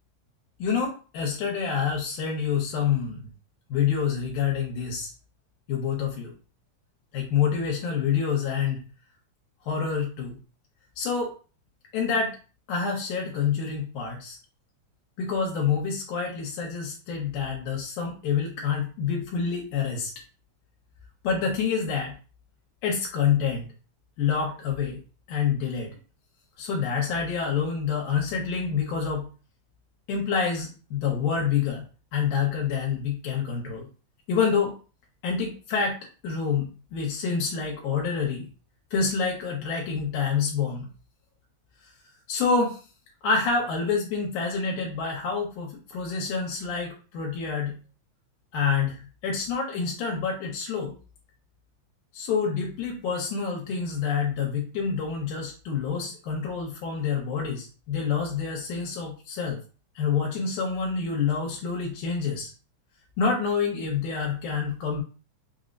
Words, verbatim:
You know, yesterday I have sent you some videos regarding this, you both of you, like motivational videos and horror too. So, in that, I have shared conjuring parts because the movies quietly suggested that the some evil can't be fully erased. But the thing is that its content locked away and delayed. So that's idea alone the unsettling because of implies the word bigger and darker than we can control. Even though antifact room, which seems like ordinary, feels like a tracking times bomb. So I have always been fascinated by how pro- processions like Protead and it's not instant but it's slow. So deeply personal things that the victim don't just to lose control from their bodies, they lost their sense of self. And watching someone you love slowly changes, not knowing if they are can come